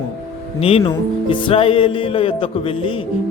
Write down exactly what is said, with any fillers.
నేను ఇశ్రాయేలీయుల యొద్దకు వెళ్ళి